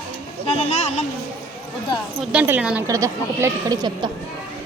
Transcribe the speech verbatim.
అన్నం వద్దా వద్దంటలే నాన్న ఇక్కడ ఒక ప్లేట్ ఇక్కడికి చెప్తా